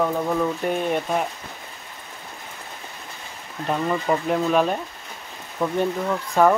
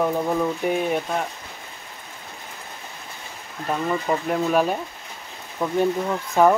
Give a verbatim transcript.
ওলাব লওঁতেই এটা ডাঙৰ প্ৰব্লেম ওলালে প্ৰব্লেমটো হওক চাওঁ